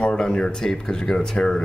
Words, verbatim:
hard on your tape because you're gonna tear it.